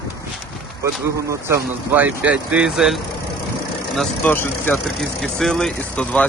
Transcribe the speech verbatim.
По двигуну це в нас два і п'ять дизель на сто шістдесят кінські сили і сто двадцять